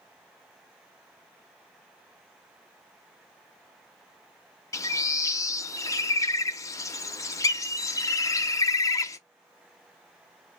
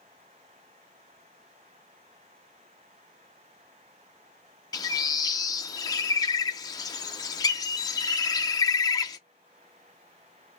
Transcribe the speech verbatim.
(no speech)